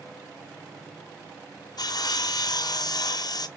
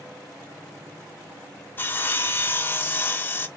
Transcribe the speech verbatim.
(no speech)